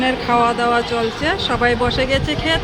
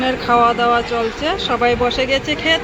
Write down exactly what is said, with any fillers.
খাওয়া দাওয়া চলছে, সবাই বসে গেছে খেতে।